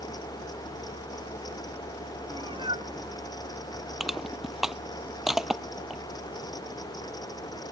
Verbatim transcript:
(no speech)